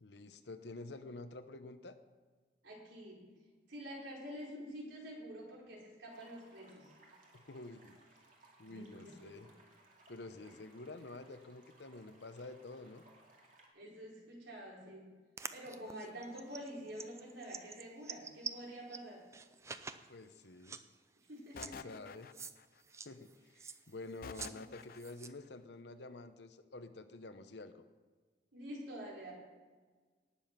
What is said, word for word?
Listo. ¿Tienes alguna otra pregunta? si la cárcel es un sitio seguro, ¿por qué se escapan los presos? Uy, uy, no sé. Pero si es segura, no, allá como que también le pasa de todo, ¿no? Eso he escuchado, sí. Pero como hay tanto policía, uno pensará que es segura. ¿Qué podría pasar? Pues sí, quién sabe. Bueno, Nata, ¿qué te iba a decir? Me está entrando una llamada, entonces ahorita te llamo si algo. Listo, dale, dale.